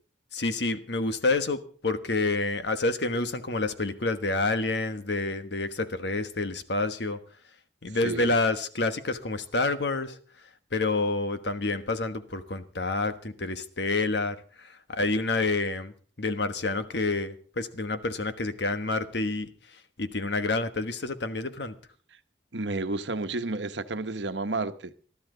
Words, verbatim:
Sí, sí, me gusta eso porque, ah, sabes que me gustan como las películas de aliens, de, de extraterrestre, el espacio, y desde Sí, las clásicas como Star Wars, pero también pasando por Contacto, Interstellar. Hay una de, del marciano que, pues, de una persona que se queda en Marte y, y tiene una granja. ¿Te has visto esa también de pronto? me gusta muchísimo. Exactamente se llama Marte.